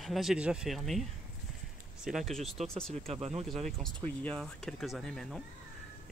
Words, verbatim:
Là j'ai déjà fermé. C'est là que je stocke. Ça c'est le cabanon que j'avais construit il y a quelques années maintenant.